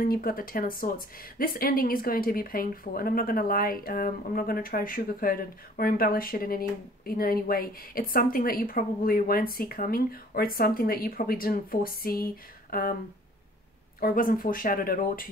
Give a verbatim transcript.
And you've got the Ten of Swords. This ending is going to be painful, and I'm not going to lie, um, I'm not going to try to sugarcoat it or embellish it in any in any way. It's something that you probably won't see coming, or it's something that you probably didn't foresee, um, or it wasn't foreshadowed at all to